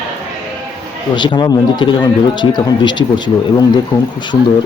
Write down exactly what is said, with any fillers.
তুলসীখাম্বার মন্দির থেকে যখন বেরোচ্ছি তখন বৃষ্টি পড়ছিল এবং দেখুন খুব সুন্দর